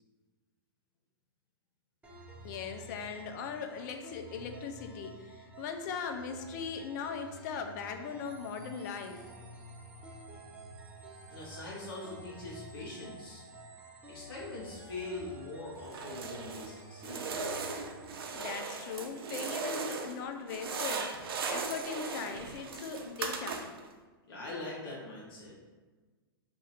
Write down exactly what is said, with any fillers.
Yes, and or elec- electricity. Once a mystery, now it's the backbone of modern life. You know, science also teaches patience. Experiments fail more often than we succeed. That's true. Failure is not wasted effort in science, it's uh, data. Yeah, I like that mindset.